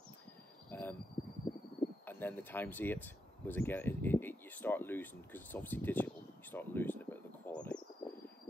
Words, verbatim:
Um, and then the times eight was again, it, it, it, you start losing, because it's obviously digital, you start losing a bit of the quality.